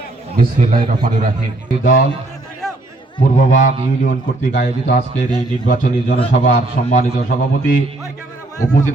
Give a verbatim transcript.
বিসমিল্লাহির রহমানির রহিম। দল পূর্ববাগ ইউনিয়ন কর্তৃক আয়োজিত আজকের এই নির্বাচনী জনসভার সম্মানিত সভাপতি উপস্থিত